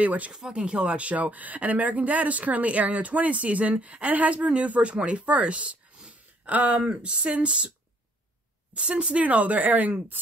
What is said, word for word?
which fucking kill that show. And American Dad is currently airing the twentieth season and has been renewed for twenty-first. Um, since, since, you know, they're airing